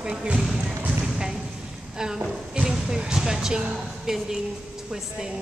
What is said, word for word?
Right here together, okay? Um, it includes stretching, bending, twisting,